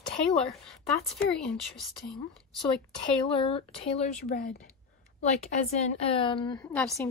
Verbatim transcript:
Taylor. That's very interesting. So like Taylor, Taylor's red. Like as in, um, that seems